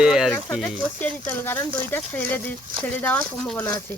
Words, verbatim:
এই আর কি কষিয়ে নিতে হবে, কারণ দইটা ছেড়ে ছেড়ে যাওয়ার সম্ভাবনা আছে।